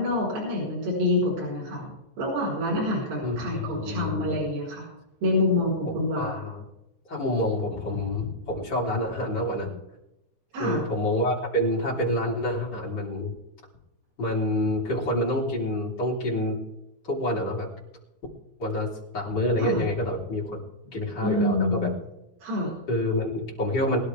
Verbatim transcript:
นอกอันไหนมันจะดีกว่ากันน่ะค่ะระหว่างร้านอาหารกับอืขายของชำอะไรอม ย่างเงี้ยค่ะในมุมมองของผมว่าคุณวาถ้ามุมมองผมผมผมชอบร้านอาหารมากกว่านะคืค่ะอผมมองว่าถ้าเป็นถ้าเป็นร้านอาหารมันมันคือคนมันต้องกินต้องกินทุกวันอะเนาะแบบวันละสามมื้ออะไรค่ะเงี้ยยังไงก็ต้องมีคนกินข้าอืวอยู่แล้วแล้วก็แบบมค่ะคือมันผมคิดว่ามัน